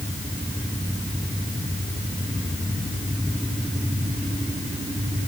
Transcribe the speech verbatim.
(no speech)